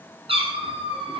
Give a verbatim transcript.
(no speech)